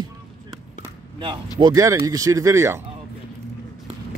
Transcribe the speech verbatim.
No. We'll get it. You can see the video.